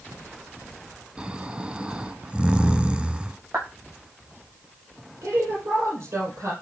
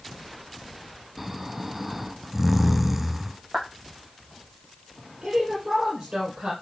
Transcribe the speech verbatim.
Getting the frogs don't come.